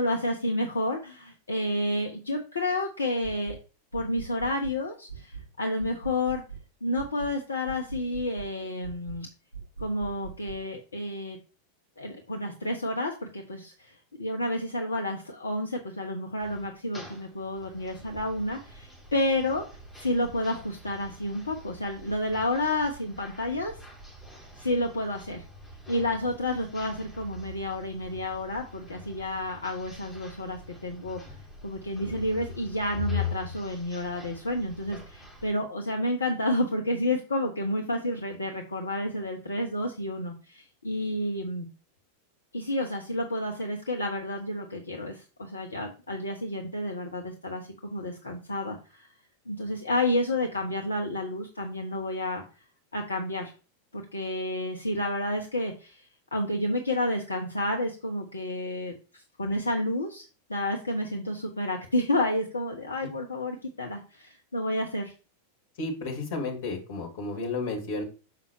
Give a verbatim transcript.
lo hace así mejor. Eh, yo creo que por mis horarios, a lo mejor no puedo estar así, em, como que, eh, eh, con las tres horas, porque, pues, yo una vez si salgo a las once, pues, a lo mejor a lo máximo que me puedo dormir es a la una, pero sí lo puedo ajustar así un poco. O sea, lo de la hora sin pantallas, sí lo puedo hacer. Y las otras las puedo hacer como media hora y media hora, porque así ya hago esas dos horas que tengo, como quien dice, libres y ya no me atraso en mi hora de sueño. Entonces, pero, o sea, me ha encantado porque sí es como que muy fácil re- de recordar ese del tres, dos y uno. Y, y sí, o sea, sí lo puedo hacer. Es que la verdad yo lo que quiero es, o sea, ya al día siguiente de verdad estar así como descansada. Entonces, ah, y eso de cambiar la, la luz también lo voy a, a cambiar, porque sí, la verdad es que aunque yo me quiera descansar, es como que pues, con esa luz, la verdad es que me siento súper activa y es como de, ay, por favor, quítala, lo voy a hacer. Sí, precisamente, como como bien lo mencion